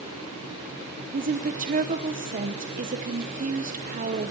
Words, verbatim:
His imperturbable scent is a confused power